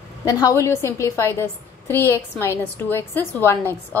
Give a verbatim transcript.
Then how will you simplify this? three x minus two x is one x.